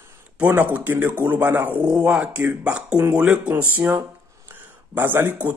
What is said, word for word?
Pour na kokende koloba na roi que ba Congolais conscient bazali